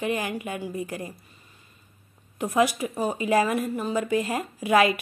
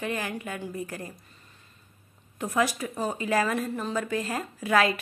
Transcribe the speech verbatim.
करें and learn भी करें। तो फर्स्ट इलेवन नंबर पे है राइट,